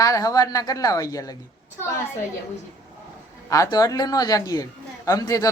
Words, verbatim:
તાર હવારના કેટલા વાગ્યા લગી? પાંચ વાગ્યા સુધી. આ તો એટલું ન જાગીએ. અમથી તો